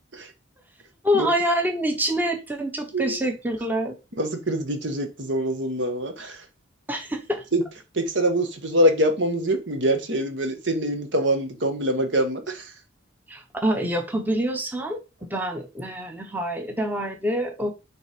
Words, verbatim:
Ama hayalimin içine ettin. Çok teşekkürler. Nasıl kriz geçirecekti sonrasında ama. Peki, peki sana bunu sürpriz olarak yapmamız yok mu? Gerçeği böyle senin evinin tavanında komple makarna. Aa, yapabiliyorsan ben e, haydi haydi o